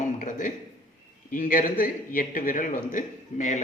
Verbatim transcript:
ன்றது இங்கேருந்து எட்டு விரல் வந்து மேலே